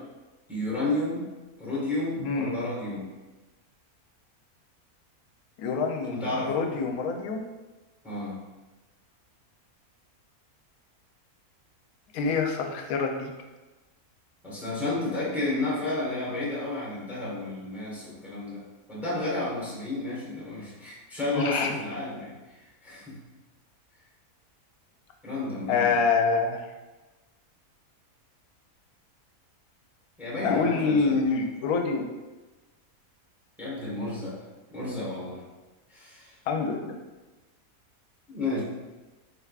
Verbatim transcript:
يورانيوم روديوم ولا راديوم؟ يورانيوم روديوم راديوم. اه ايه هي اصلا الاختيارات دي؟ بس عشان تتأكد إنها فعلا هي بعيدة أوي عن الذهب والماس والكلام ده، والدهب غالي على المصريين ماشي، إنما مش مش أغلى مصري في العالم يعني. راندوم يعني. آه هي باينة اقول على فكرة. روديوم. يا ابن المرزق مرزق والله. الحمد لله. ماشي.